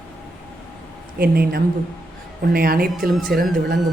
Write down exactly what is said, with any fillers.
என்னை நம்பு, உன்னை அனைத்திலும் சிறந்து விளங்கும்